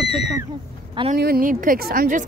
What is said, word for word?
I don't even need pics. I'm just